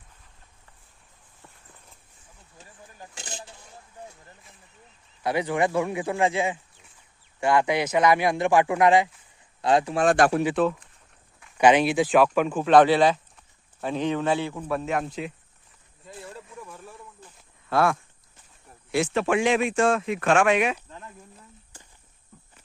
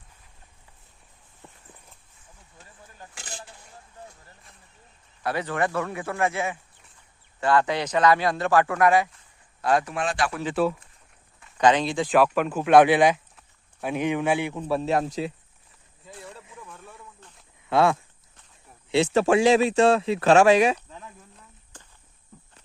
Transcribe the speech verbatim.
अरे झोळ्यात भरून घेतो ना राजा. तर आता यशाला आम्ही अंदर पाठवणार आहे. आता तुम्हाला दाखवून देतो, कारण की इथं शॉक पण खूप लावलेला आहे. आणि हे येऊन आली एकूण बंदे आमचे. हा हेच तर पडले इथं. ही खराब आहे काय?